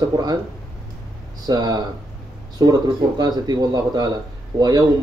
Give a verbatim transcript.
sa Quran sa Suratul Furqan sa tiwallahu ta'ala wa yawm